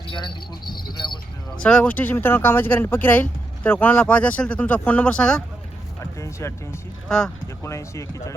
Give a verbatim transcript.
Guarantee फुल सगळ्या गोष्टी सगळ्या गोष्टीची मित्रांनो कामाची गॅरंटी पक्की राहील. तर कोणाला पाहिजे असेल तर तुमचा फोन नंबर सांगा. अठ्ठ्याऐंशी अठ्ठ्याऐंशी हां एकोणऐंशी एक्केचाळीस